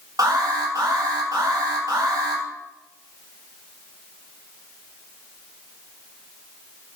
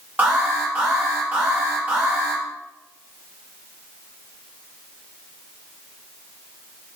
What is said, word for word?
(no speech)